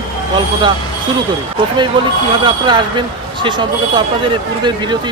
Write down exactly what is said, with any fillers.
গল্পটা শুরু করি। প্রথমেই বলি কীভাবে আপনারা আসবেন সে সম্পর্কে তো আপনাদের পূর্বের ভিডিওতে